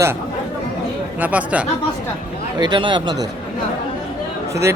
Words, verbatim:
না পাঁচটা? এটা নয় আপনাদের?